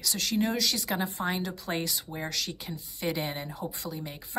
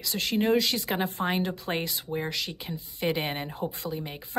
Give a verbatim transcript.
So she knows she's going to find a place where she can fit in and hopefully make friends.